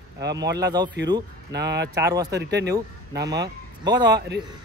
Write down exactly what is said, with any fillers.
मॉलला जाऊ फिरू ना चार वाजता रिटर्न येऊ ना मग बघा